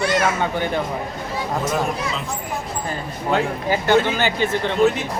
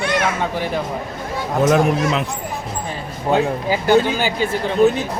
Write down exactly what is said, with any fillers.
রান্না করে দেওয়া হয়। ব্রয়লার মুরগির মাংস, হ্যাঁ হ্যাঁ, একটার জন্য এক কেজি করে মুরগি।